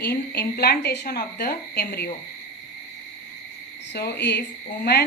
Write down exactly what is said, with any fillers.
in implantation of the embryo. So if woman